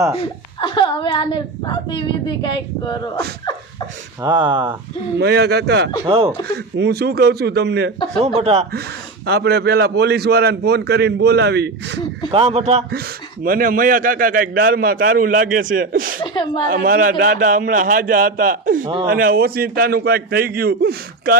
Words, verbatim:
હવે આને સાચી વિધિ કઈક કરો. હા મયા કાકા, હું શું કહું છું તમને? શું બટા? આપણે પેલા પોલીસ વાળાને ફોન કરીને બોલાવી. કાં બટા? મને મયા કાકા કઈક દારમાં કારું લાગે છે. મારા દાદા હમણાં હાજા હતા અને ઓચિંતાનું કઈક થઈ ગયું.